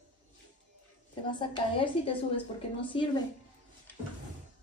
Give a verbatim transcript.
Te vas a caer si te subes porque no sirve.